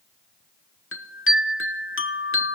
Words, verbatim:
(no speech)